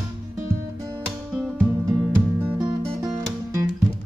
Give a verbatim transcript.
(no speech)